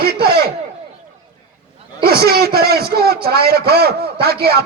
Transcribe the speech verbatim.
इसी तरह इसको चलाए रखो ताकि